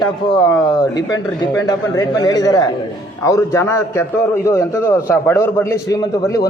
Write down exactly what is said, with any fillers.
Of depend depend upon rate ಮೇಲೆ ಹೇಳಿದ್ದಾರೆ. ಅವರು ಜನ ಕೆಟ್ಟವರು ಇದು ಎಂಥದ್ದು ಬಡವರು ಬರಲಿ ಶ್ರೀಮಂತ ಬರಲಿ